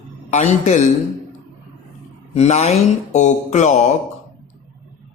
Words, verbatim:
until nine o'clock